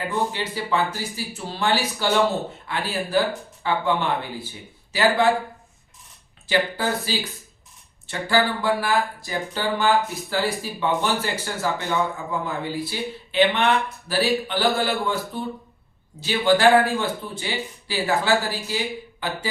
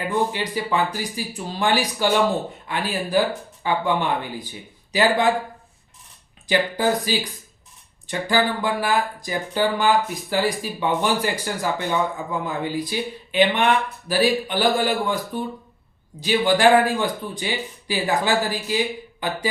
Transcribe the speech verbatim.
એડવોકેટ્સે પાંત્રીસ થી ચુમ્માલીસ કલમો આની અંદર આપવામાં આવેલી છે। ત્યારબાદ ચેપ્ટર સિક્સ છઠ્ઠા નંબરના ચેપ્ટરમાં પિસ્તાલીસ થી બાવન સેક્શન્સ આપેલા આપવામાં આવેલી છે। એમાં દરેક અલગ અલગ વસ્તુ જે વધારાની વસ્તુ છે તે દાખલા તરીકે અત્યારે